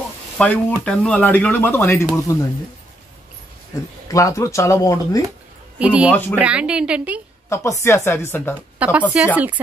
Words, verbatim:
Five ten అలా అడిగిన వాళ్ళకి మాత్రం వన్ ఎయిటీ పడుతుందండి. అది క్లాత్ కూడా చాలా బాగుంటుంది. బ్రాండ్ ఏంటంటే తపస్య శారీస్ అంటారు. తపస్య సిల్క్స్.